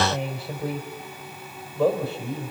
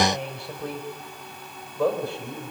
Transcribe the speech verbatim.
and simply love the shoe.